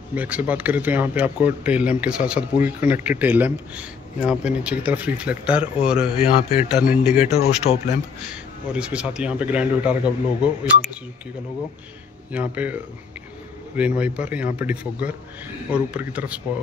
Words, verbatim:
back से बात करें तो यहाँ पे आपको टेल लैम्प के साथ साथ पूरी कनेक्टेड टेल लैम्प, यहाँ पे नीचे की तरफ रिफ्लेक्टर और यहाँ पे टर्न इंडिकेटर और स्टॉप लैम्प, और इसके साथ यहाँ पे ग्रैंड विटारा का लोगो, यहाँ पे सुजुकी का लोगो, यहाँ पे रेन वाइपर, यहाँ पे डिफॉगर और ऊपर की तरफ